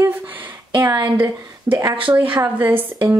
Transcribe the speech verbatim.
and they actually have this in